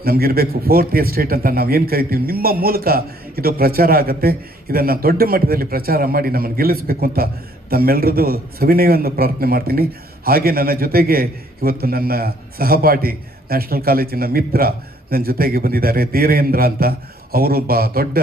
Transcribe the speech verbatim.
ನಮಗಿರಬೇಕು. Fourth estate ಅಂತ ನಾವು ಏನು ಕರಿತೀವಿ, ನಿಮ್ಮ ಮೂಲಕ ಇದು ಪ್ರಚಾರ ಆಗುತ್ತೆ. ಇದನ್ನು ದೊಡ್ಡ ಮಟ್ಟದಲ್ಲಿ ಪ್ರಚಾರ ಮಾಡಿ ನಮ್ಮನ್ನು ಗೆಲ್ಲಿಸಬೇಕು ಅಂತ ತಮ್ಮೆಲ್ಲರದು ಸವಿನಯವನ್ನು ಪ್ರಾರ್ಥನೆ ಮಾಡ್ತೀನಿ. ಹಾಗೆ ನನ್ನ ಜೊತೆಗೆ ಇವತ್ತು ನನ್ನ ಸಹಪಾಠಿ ನ್ಯಾಷನಲ್ ಕಾಲೇಜಿನ ಮಿತ್ರ ನನ್ನ ಜೊತೆಗೆ ಬಂದಿದ್ದಾರೆ, ಧೀರೇಂದ್ರ ಅಂತ. ಅವರು ಬ ದೊಡ್ಡ